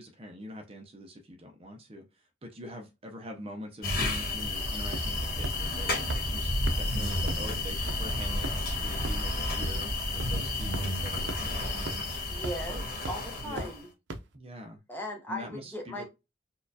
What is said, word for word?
as a parent, you don't have to answer this if you don't want to, but do you have ever have moments of being interacting with kids that feeling like, oh, they prefer hanging out being over here with those people instead of with me? Yes, all the time. Yeah. And, and I would get my